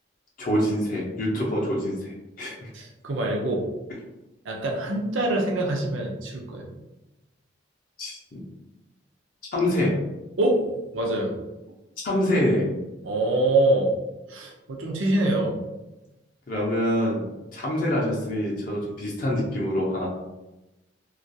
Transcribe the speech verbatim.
조진세, 유튜버 조진세. 약간 한자를 생각하시면 쉬울 거예요. 참새, 오! 맞아요. 참새. 어, 어, 좀 치시네요. 그러면 참새를 하셨으니 저도 좀 비슷한 느낌으로 하나